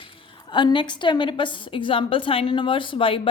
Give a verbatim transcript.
next है मेरे पास example sine inverse Y